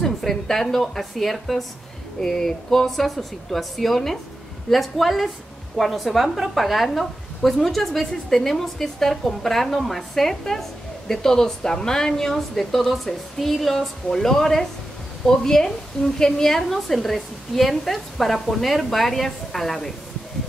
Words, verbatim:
enfrentando a ciertas eh, cosas o situaciones, las cuales cuando se van propagando, pues muchas veces tenemos que estar comprando macetas de todos tamaños, de todos estilos, colores, o bien ingeniarnos en recipientes para poner varias a la vez.